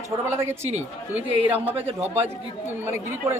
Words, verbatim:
ছোটবেলা থেকে চিনি, তুমি যে এইরকম ভাবে যে ঢপবাজ মানে গিরি করে